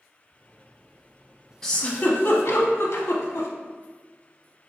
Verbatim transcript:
(no speech)